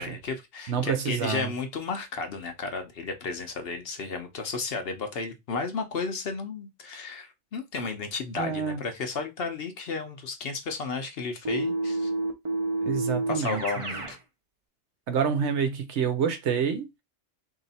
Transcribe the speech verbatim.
Que, Não que ele já é precisava. muito marcado, né? A cara dele, a presença dele, você já é muito associado. Aí bota ele com mais uma coisa, você não, não tem uma identidade, né? É, Pra que só ele tá ali, que é um dos quinhentos personagens que ele fez pra salvar o exatamente. mundo. Agora um remake que eu gostei